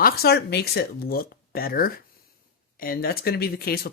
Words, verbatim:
Oxart makes it look better, and that's going to be the case with